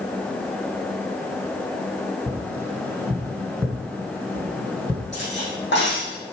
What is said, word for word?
(no speech)